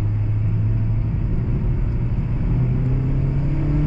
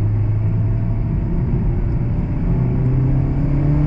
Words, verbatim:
(no speech)